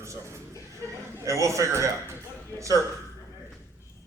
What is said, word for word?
or something. And we'll figure it out. Sir.